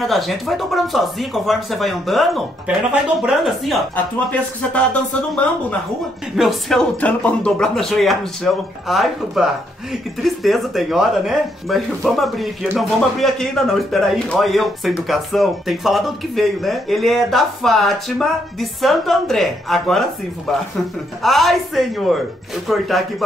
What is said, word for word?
da gente vai dobrando sozinho, conforme você vai andando, a perna vai dobrando assim, ó. A turma pensa que você tá dançando mambo na rua. Meu céu lutando pra não dobrar, não ajoelhar no chão. Ai, Fubá, que tristeza tem hora, né? Mas vamos abrir aqui, não vamos abrir aqui ainda não, espera aí. Ó, eu, sem educação, tem que falar de onde que veio, né? Ele é da Fátima de Santo André. Agora sim, Fubá. Ai, senhor, eu cortar aqui pra